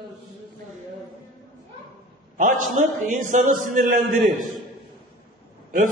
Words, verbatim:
Açlık insanı sinirlendirir.